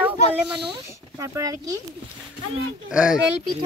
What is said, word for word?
বলে মানুষ তারপর আর কি তেল পিঠা